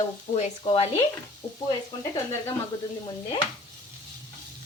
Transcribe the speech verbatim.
ఉప్పు వేసుకోవాలి. ఉప్పు వేసుకుంటే తొందరగా మగ్గుతుంది ముందే.